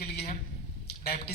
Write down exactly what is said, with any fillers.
के लिए है। डायबिटीज